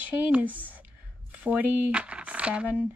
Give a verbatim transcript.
chain is forty-seven